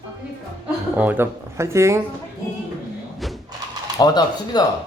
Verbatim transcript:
아 그니까. 어 일단 파이팅. 아 맞다 수빈아.